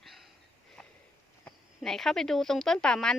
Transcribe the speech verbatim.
ไหนเข้าไปดูตรงต้นป่ามัน